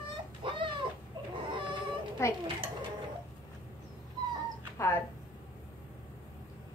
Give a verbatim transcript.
はい。はい。